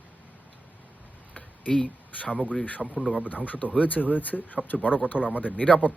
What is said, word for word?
এই সামগ্রী সম্পূর্ণভাবে ধ্বংস তো হয়েছে হয়েছে সবচেয়ে বড় কথা হলো আমাদের নিরাপত্তা